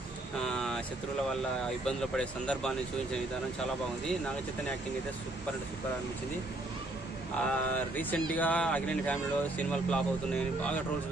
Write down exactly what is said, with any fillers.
శత్రువుల వల్ల ఇబ్బందులు పడే సందర్భాన్ని చూపించిన విధానం చాలా బాగుంది. నాగ చైతన్య యాక్టింగ్ అయితే సూపర్ అంటే సూపర్ అనిపించింది. రీసెంట్గా అగ్ని ఫ్యామిలీలో సినిమాలు ఫ్లాప్ అవుతున్నాయని బాగా ట్రోల్స్